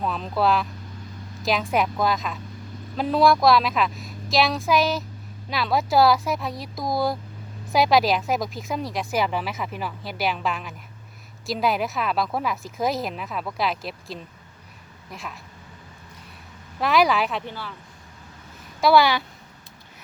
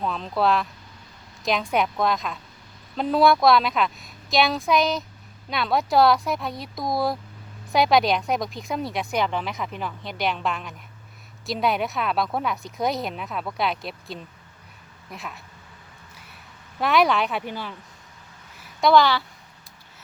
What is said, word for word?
หอมกว่าแกงแสบกว่าค่ะมันนัวกว่าไหมค่ะแกงใส่น้ำอ้อจอใส่ผักยีตูใส่ปลาแดกใส่บักพริกซ้ำนี่ก็แสบแล้วไหมค่ะพี่น้องเห็ดแดงบางอันเนี้ยกินได้ด้วยค่ะบางคนอาจสิเคยเห็นนะคะบ่กล้าเก็บกินนี่ค่ะหลายหลายค่ะพี่น้องแต่ว่า